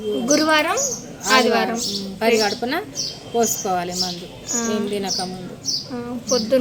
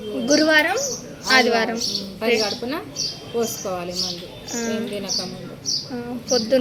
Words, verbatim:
గురువారం ఆదివారం పది గడుపున పోసుకోవాలి మందు తినక ముందు పొద్దున